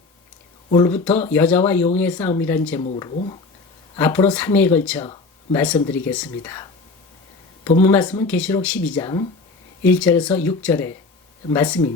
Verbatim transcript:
오늘부터 여자와 용의 싸움이란 제목으로 앞으로 삼 회에 걸쳐 말씀드리겠습니다. 본문 말씀은 계시록 십이 장 일 절에서 육 절의 말씀입니다.